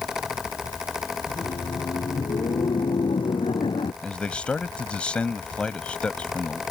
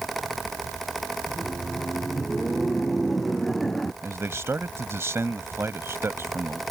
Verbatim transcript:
As they started to descend the flight of steps from the